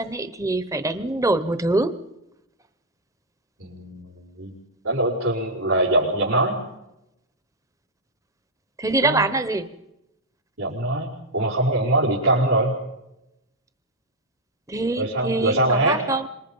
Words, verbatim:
ấy thì phải đánh đổi một thứ. Đánh đổi thường là giọng giọng nói. Thế thì đáp án là gì? Giọng nói. Ủa mà không giọng nói là bị câm rồi. Thì, rồi sao, thì rồi sao có hát không?